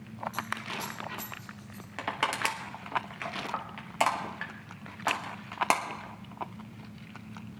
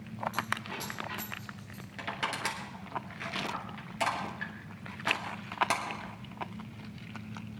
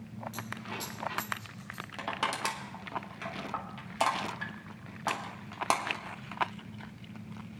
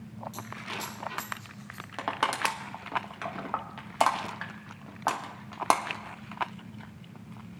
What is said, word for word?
(no speech)